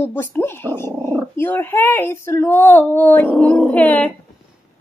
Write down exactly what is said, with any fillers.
Ubus ni. Your hair is long. Imong hair.